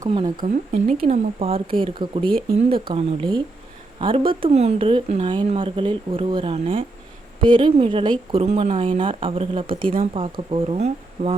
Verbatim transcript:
வணக்கம். இன்றைக்கி நம்ம பார்க்க இருக்கக்கூடிய இந்த காணொளி அறுபத்து மூன்று நாயன்மார்களில் ஒருவரான பெருமிழலை குறும்ப நாயனார் அவர்களை பற்றி தான் பார்க்க போகிறோம். வா